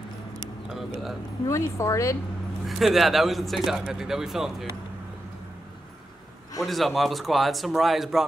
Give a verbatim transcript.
I remember that. Remember when you farted? Yeah, that was in TikTok, I think, that we filmed here. What is up, Marble Squad? Some Rise brought